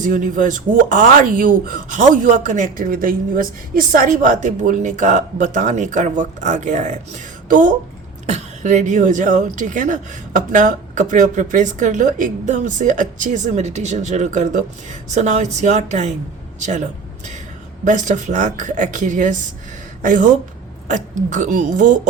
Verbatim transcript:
Universe, who are you, how you are connected with the universe, ये सारी बातें बोलने का, बताने का वक्त आ गया है। तो रेडी हो जाओ, ठीक है ना, अपना कपड़े वपड़े प्रेस कर लो, एकदम से अच्छे से मेडिटेशन शुरू कर दो। So now it's your time. चलो, best of luck Aquarius. I hope वो